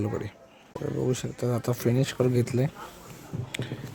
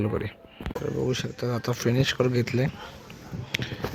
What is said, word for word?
तर बघू शकता आता फिनिश करून घेतले.